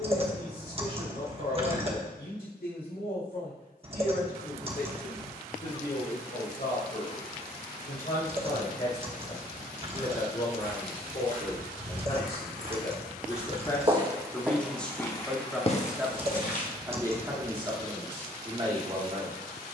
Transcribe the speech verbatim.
the suspicion of correlation, you did things more from theoretical perspective to deal with pulsar proof. From time to time, cats will have long round awkward attacks which reflects the Regent Street photographic establishment and the Academy supplements he made well known.